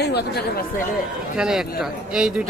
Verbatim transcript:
এখানে একটা, এই দুইটা